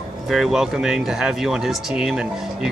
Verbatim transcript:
very welcoming to have you on his team, and you